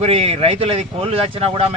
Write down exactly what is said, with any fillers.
రైతులది కోళ్లు చచ్చినా కూడా